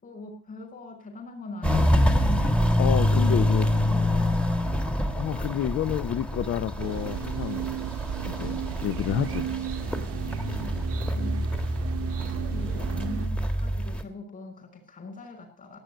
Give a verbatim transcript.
뭐 뭐 별거 대단한 건 아니에요. 어 근데 이제 어 근데 이거는 우리 거다라고 항상 이제 얘기를 하지. 음, 대부분 그렇게 감자일 같더라.